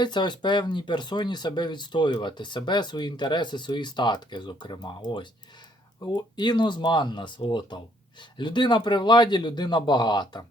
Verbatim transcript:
Ось певній персоні себе відстоювати, себе, свої інтереси, свої статки, зокрема. Ось. Інус маннас, отав. Людина при владі, людина багата.